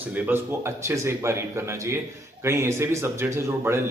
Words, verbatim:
Syllabus को अच्छे से एक बार रीड करना चाहिए। कहीं ऐसे भी सब्जेक्ट है जो बड़े